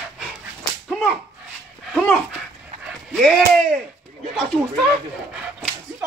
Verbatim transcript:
Come on. Come on. Yeah. You thought you was tough?